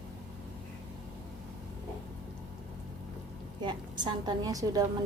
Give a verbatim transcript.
Ya, santannya sudah men